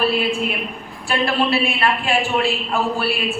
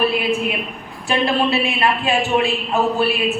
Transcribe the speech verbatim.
બોલીએ છીએ, ચંડમુંડને નાખ્યા જોડી આવું બોલીએ છીએ.